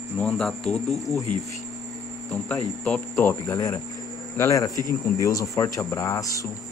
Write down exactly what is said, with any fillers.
no andar todo o riff. Então tá aí, top, top, galera. Galera, fiquem com Deus, um forte abraço.